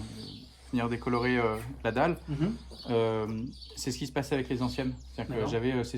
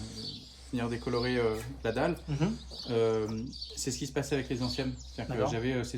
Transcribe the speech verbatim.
venir décolorer euh, la dalle. Mm-hmm. euh, c'est ce qui se passait avec les anciennes. C'est-à-dire que j'avais euh, ces